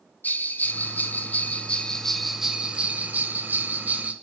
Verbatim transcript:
(no speech)